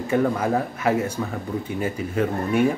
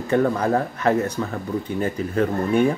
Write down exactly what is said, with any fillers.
نتكلم على حاجة اسمها بروتينات الهرمونية.